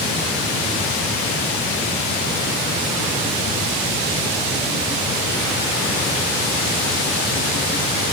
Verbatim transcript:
(no speech)